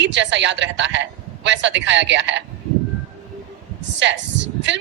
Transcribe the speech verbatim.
जैसा याद रहता है वैसा दिखाया गया है। Cess film